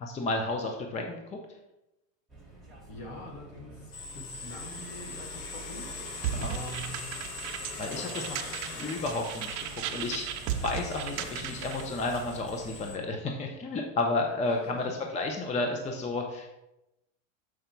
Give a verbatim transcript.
Hast du mal House of the Dragon geguckt? Ja, allerdings bislang die erste Staffel. Ah. Weil ich habe das noch überhaupt nicht geguckt und ich weiß auch nicht, ob ich mich emotional nochmal so ausliefern werde. Aber äh, kann man das vergleichen oder ist das so,